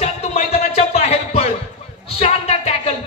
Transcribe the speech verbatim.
त्यात तू मैदानाच्या बाहेर पड. शानदार टॅकल.